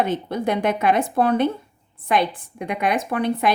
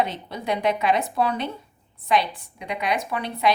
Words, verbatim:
are equal, then the corresponding sides, the corresponding side